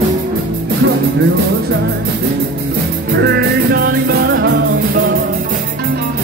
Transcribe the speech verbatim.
There was a time, darling, by the house.